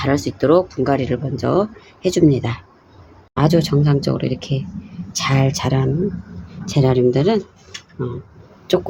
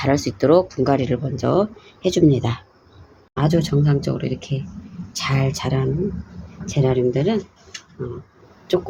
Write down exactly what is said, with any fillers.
잘할 수 있도록 분갈이를 먼저 해줍니다. 아주 정상적으로 이렇게 잘 자란 제라늄들은 어, 조금